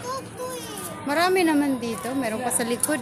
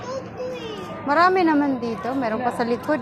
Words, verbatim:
Marami naman dito. Meron pa sa likod.